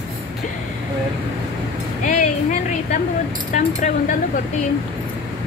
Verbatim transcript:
A ver. Hey, Henry, están, están preguntando por ti.